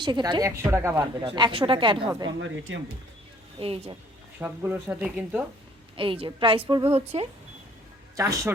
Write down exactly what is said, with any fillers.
সেক্ষেত্রে একশো টাকা বাড়বে, একশো টাকা অ্যাড হবে। এই যে সবগুলোর সাথে কিন্তু এই যে প্রাইস পড়বে হচ্ছে চারশো